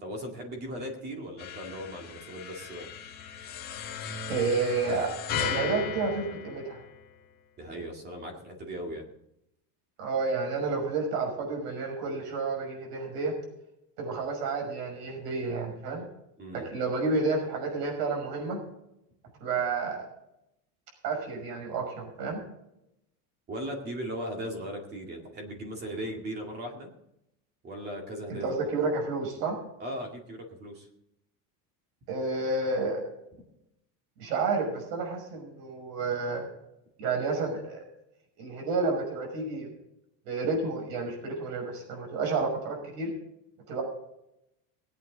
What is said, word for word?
طب اصلا بتحب تجيب هدايا كتير ولا انت اللي هو مع المناسبات بس بقى؟ إيه، العيادات كتير هتصرف قيمتها. دي حقيقة، بس انا معاك في الحتة دي قوي يعني. اه يعني انا لو فضلت على الفاضي المليان كل شويه اقعد اجيب هديه هديه تبقى خلاص عادي، يعني ايه هديه يعني فاهم. لكن امم. لو بجيب هديه في الحاجات اللي هي فعلا مهمه هتبقى افيد يعني واقيم فاهم. ولا تجيب اللي هو هدايا صغيرة كتير، يعني انت تحب تجيب مثلا هدية كبيرة مرة واحدة ولا كذا هدية انت قصدك صغيرة؟ كبيره كفلوس صح؟ اه اكيد كبيرة كفلوس. إيه، مش عارف بس انا حاسس انه آه، يعني مثلا الهدايا لما تبقى تيجي بريتم، يعني مش بريتم قليل بس لما تبقاش على فترات كتير بتبقى